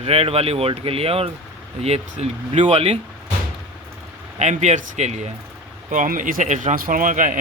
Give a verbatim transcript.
Red वाली volt के लिए और ये ब्लू वाली एम्पियर्स के लिए। तो हम इस ट्रांसफार्मर का